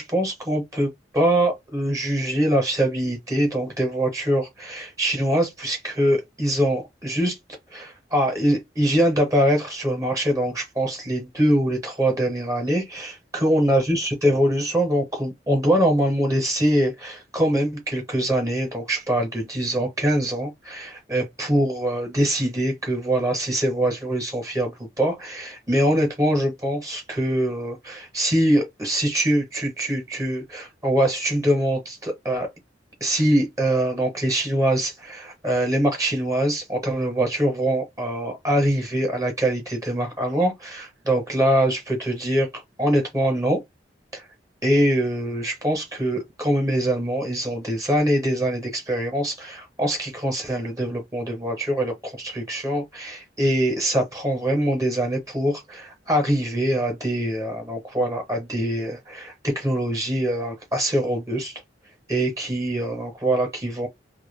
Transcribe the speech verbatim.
Je pense qu'on peut pas euh, juger la fiabilité donc des voitures chinoises puisque ils ont juste ah il, il vient d'apparaître sur le marché donc je pense les deux ou les trois dernières années qu'on a vu cette évolution donc on, on doit normalement laisser quand même quelques années donc je parle de dix ans quinze ans euh, pour euh, décider que voilà si ces voitures ils sont fiables ou pas. Mais honnêtement, je pense que euh, si si tu tu tu tu ouais, si tu me demandes euh, si euh, donc les chinoises euh, les marques chinoises en termes de voitures vont euh, arriver à la qualité des marques allemandes, donc là je peux te dire honnêtement non. Et euh, je pense que quand même les Allemands, ils ont des années et des années d'expérience en ce qui concerne le développement de voitures et leur construction. Et ça prend vraiment des années pour arriver à des, euh, donc voilà, à des euh, technologies euh, assez robustes et qui, euh, donc voilà, qui vont